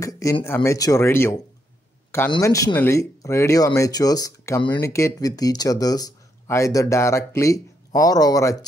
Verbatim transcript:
In amateur radio, conventionally, radio amateurs communicate with each other either directly or over a